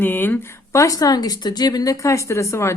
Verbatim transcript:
Başlangıçta cebinde kaç lirası var?